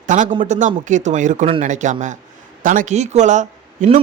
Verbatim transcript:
தனக்கு மட்டும்தான் முக்கியத்துவம் இருக்கணும்னு நினைக்காம தனக்கு ஈக்குவலாக இன்னும்